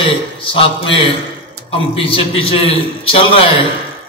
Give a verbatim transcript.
साथ में हम पीछे पीछे चल रहे हैं।